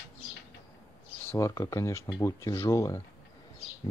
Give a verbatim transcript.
Сварка, конечно, будет тяжелая.